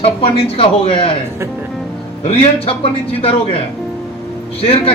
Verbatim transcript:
छप्पन इंच का हो गया है, रियल छप्पन इंच इधर हो गया है। शेर का